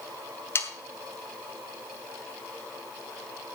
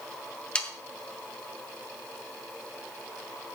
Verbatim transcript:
(no speech)